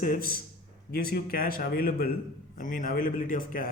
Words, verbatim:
gives you cash available, I mean availability of cash